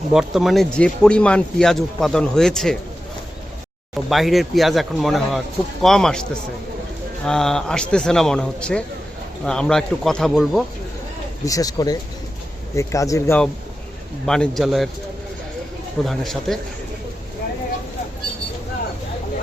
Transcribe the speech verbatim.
বর্তমানে যে পরিমাণ পেঁয়াজ উৎপাদন হয়েছে, বাইরের পেঁয়াজ এখন মনে হয় খুব কম আসতেছে আসতেছে না মনে হচ্ছে। আমরা একটু কথা বলবো, বিশেষ করে এই কাজিরগাঁও বাণিজ্যালয়ের প্রধানের সাথে।